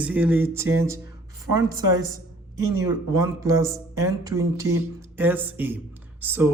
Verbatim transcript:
easily change font size in your OnePlus N twenty S E. So